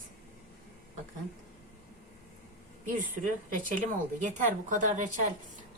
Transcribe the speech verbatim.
Bakın. Bir sürü reçelim oldu. Yeter bu kadar reçel.